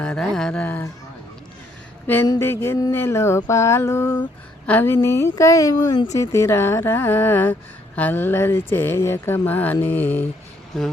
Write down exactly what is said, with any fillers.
వెండి గిన్నెలో పాలు అవి నీకై ఉంచి తిరారా, అల్లరి చేయక మాని